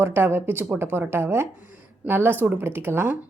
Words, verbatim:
பரோட்டாவை பிச்சு போட்ட பரோட்டாவை நல்லா சூடுபடுத்திக்கலாம்.